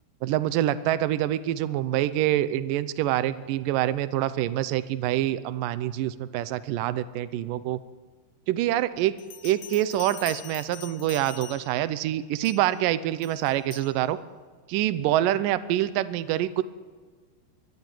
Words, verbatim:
मतलब मुझे लगता है कभी-कभी कि जो मुंबई के इंडियंस के बारे टीम के बारे में थोड़ा फ़ेमस है कि भाई अंबानी जी उसमें पैसा खिला देते हैं टीमों को। क्योंकि यार एक एक केस और था इसमें ऐसा तुमको याद होगा शायद इसी इसी बार के आईपीएल के मैं सारे केसेस बता रहा हूँ कि बॉलर ने अपील तक नहीं करी कुछ